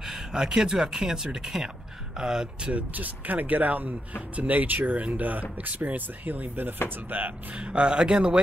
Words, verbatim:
uh, kids who have cancer to camp uh, to just kind of get out into nature and uh, experience the healing benefits of that. Uh, again, the way